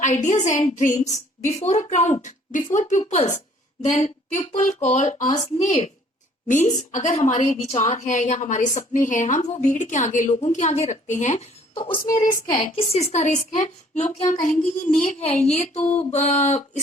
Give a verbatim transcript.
ideas and dreams before a crowd, before pupils, then people call us knave. Means अगर हमारे विचार है या हमारे सपने हैं, हम वो भीड़ के आगे, लोगों के आगे रखते हैं, तो उसमें रिस्क है. किस चीज का रिस्क है? लोग क्या कहेंगे, ये नेव है, ये तो